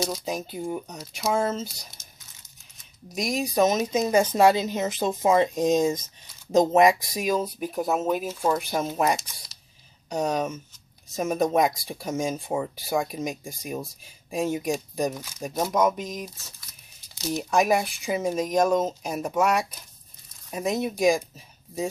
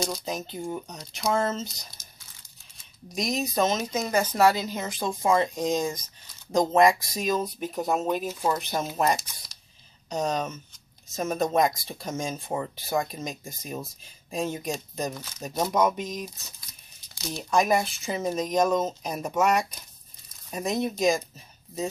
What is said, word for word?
little thank you uh, charms. These, the only thing that's not in here so far is the wax seals, because I'm waiting for some wax, um, some of the wax to come in for so I can make the seals. Then you get the, the gumball beads, the eyelash trim in the yellow and the black, and then you get this